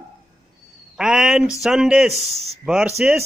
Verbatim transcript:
and Sundays versus